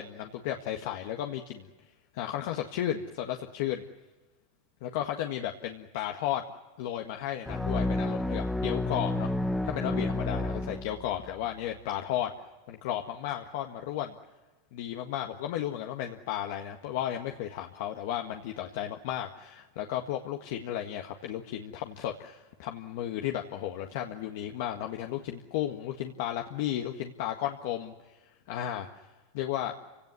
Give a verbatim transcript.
น้ำซุปแบบใสๆแล้วก็มีกลิ่นอ่าค่อนข้างสดชื่นสดและสดชื่นแล้วก็เขาจะมีแบบเป็นปลาทอดโรยมาให้ในนั้นด้วยเป็นอารมณ์แบบเกี๊ยวกรอบเนาะถ้าเป็นบะหมี่ธรรมดาเราใส่เกี๊ยวกรอบแต่ว่านี่เป็นปลาทอดมันกรอบมากๆทอดมาร่วนดีมากๆผมก็ไม่รู้เหมือนกันว่าเป็นปลาอะไรนะเพราะว่ายังไม่เคยถามเขาแต่ว่ามันดีต่อใจมากๆแล้วก็พวกลูกชิ้นอะไรเงี้ยครับเป็นลูกชิ้นทำสดทำมือที่แบบโอ้โหรสชาติมันยูนิคมากเนาะมีทั้งลูกชิ้นกุ้งลูกชิ้นปลาลักบี้ลูกชิ้นปลาก้อนกลมอ่าเรียกว่า